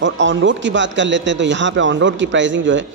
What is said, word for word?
और on road की बात कर लेते हैं तो यहाँ पे ऑन रोड की प्राइसिंग जो है